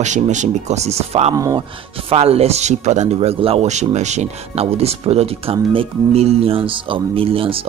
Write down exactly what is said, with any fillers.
washing machine because it's far more far less cheaper than the regular washing machine. Now with this product you can make millions or millions